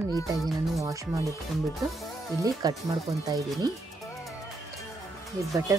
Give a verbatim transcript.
ನೀಟಾಗಿ ನಾನು ವಾಶ್ ಮಾಡಿ ಇಟ್ಕೊಂಡ್ಬಿಟ್ಟು ಇಲ್ಲಿ ಕಟ್ ಮಾಡ್ಕೊತಾ ಇದ್ದೀನಿ. ಈ ಬಟರ್